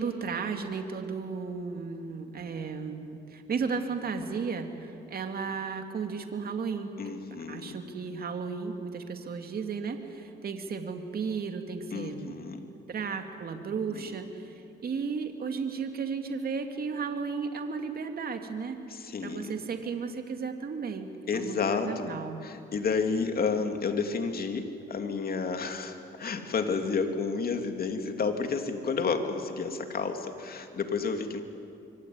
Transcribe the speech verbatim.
traje, nem todo, eh, nem toda fantasia, ela condiz com Halloween. Uhum, Acham que Halloween, muitas pessoas dizem, né, tem que ser vampiro, tem que ser uhum. Drácula, bruxa. E hoje em dia o que a gente vê é que o Halloween é uma liberdade, né, para você Sim, ser quem você quiser também, como foi o exato. Natal. E daí, hã, eu defendi a minha fantasia com unhas e dentes e tal, porque assim, quando eu consegui essa calça, depois eu vi que